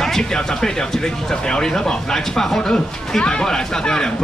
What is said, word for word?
七条、十八条，一个二十条，你好不好？来，一百块的，一百块来，大家两份。